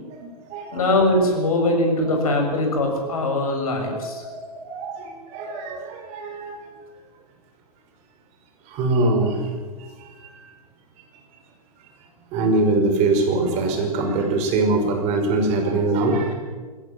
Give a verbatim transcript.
Now it's woven into the fabric of our lives. Hmm. And even the feels old fashioned compared to same of advancements happening now.